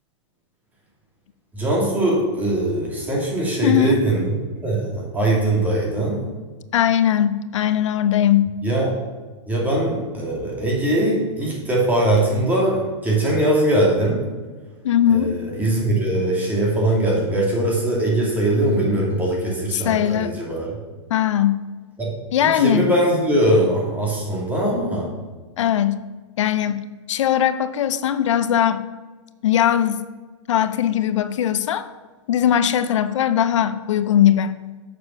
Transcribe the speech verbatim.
Cansu, e, sen şimdi Hı hı. şeydeydin, e, Aydın'daydın. Aynen. Aynen oradayım. Ya ya ben e, Ege'ye ilk defa hayatımda geçen yaz geldim. Hı E, hı. İzmir'e şeye falan geldim. Gerçi orası Ege sayılıyor mu bilmiyorum. Balıkesir, Çanakkale Sayılır. civarı. Ha. Ya, İklimi Yani benziyor aslında ama evet. Yani şey olarak bakıyorsan biraz daha yaz tatil gibi bakıyorsan bizim aşağı taraflar daha uygun gibi.